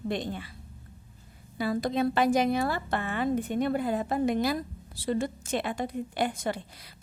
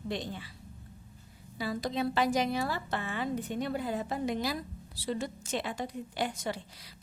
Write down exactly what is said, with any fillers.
B-nya. Nah, untuk yang panjangnya delapan, di sini berhadapan dengan sudut C atau eh sorry,